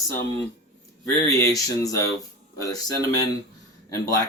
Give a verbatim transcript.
some variations of either cinnamon and black